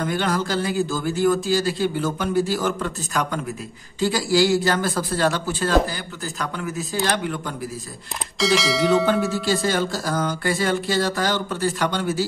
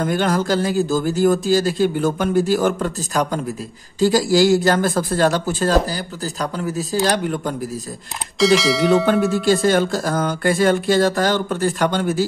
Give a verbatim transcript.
समीकरण हल करने की दो विधि होती है, देखिए विलोपन विधि और प्रतिस्थापन विधि। ठीक है, यही एग्जाम में सबसे ज्यादा पूछे जाते हैं, प्रतिस्थापन विधि से या विलोपन विधि से। तो देखिए विलोपन विधि कैसे हल कैसे हल किया जाता है और प्रतिस्थापन विधि